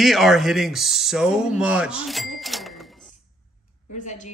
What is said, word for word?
We are hitting so much. Where's that J